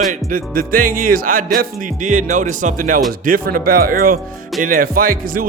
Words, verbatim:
But the, the thing is, I definitely did notice something that was different about Errol in that fight, because it was